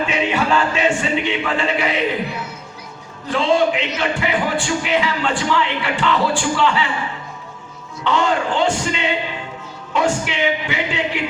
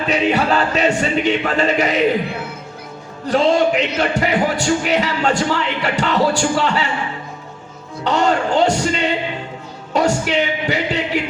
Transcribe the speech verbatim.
तेरी हालात जिंदगी बदल गए, लोग इकट्ठे हो चुके हैं, मजमा इकट्ठा हो चुका है और उसने उसके बेटे की